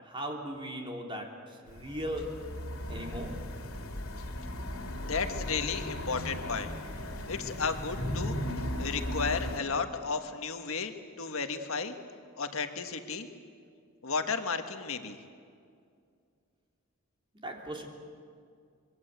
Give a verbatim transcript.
How do we know that's real anymore? That's really important point. It's a good to require a lot of new way to verify authenticity. Watermarking maybe. That was